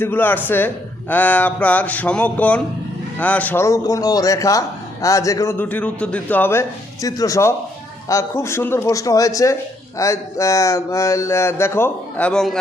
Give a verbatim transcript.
এগুলো আসছে আপনার সমকোণ, সরলকোণ ও রেখা, যে কোনো দুটির উত্তর দিতে হবে চিত্রসহ। খুব সুন্দর প্রশ্ন হয়েছে দেখো এবং